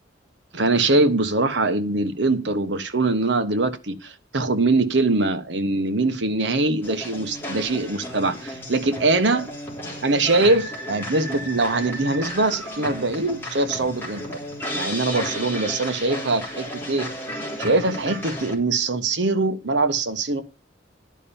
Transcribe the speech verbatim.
فانا شايف بصراحه ان الانتر وبرشلونه، ان انا دلوقتي تاخد مني كلمه ان مين في النهائي، ده شيء مست... ده شيء مستبعد. لكن انا انا شايف يعني بنسبه، لو هنديها نسبه ستين اربعين، شايف صعوبه انتر. مع ان انا برشلوني، بس انا شايفها في حته ايه؟ شايفها في حته ان السانسيرو، ملعب السانسيرو